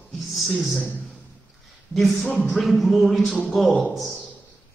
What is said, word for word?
his season. The fruit brings glory to God.